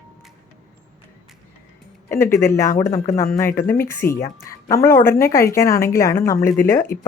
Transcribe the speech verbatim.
എന്നിട്ട് ഇതെല്ലാം കൂടെ നമുക്ക് നന്നായിട്ടൊന്ന് മിക്സ് ചെയ്യാം. നമ്മൾ ഉടനെ കഴിക്കാനാണെങ്കിലാണ് നമ്മളിതിൽ ഇപ്പം